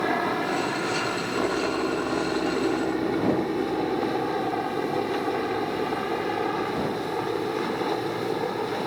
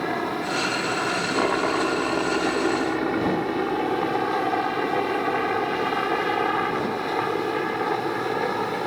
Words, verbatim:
(no speech)